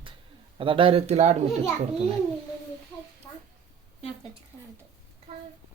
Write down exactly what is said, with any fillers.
आता डायरेक्ट तिला ऍडमिटच करतो.